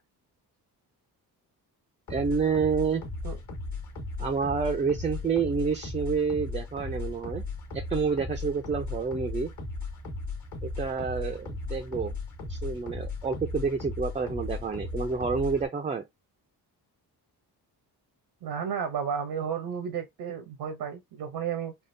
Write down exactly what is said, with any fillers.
And আমার recently English movie দেখা হয় না মনে হয়, একটা মুভি দেখা শুরু করছিলাম হরর মুভি, এটা দেখবো মানে অল্প একটু দেখেছি, পুরোটা এখনো দেখা হয়নি। তোমার কি হরর মুভি দেখা হয়? না না বাবা, আমি হরর মুভি দেখতে ভয় পাই। যখনই আমি